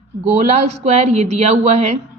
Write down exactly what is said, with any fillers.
गोला स्क्वायर ये दिया हुआ है,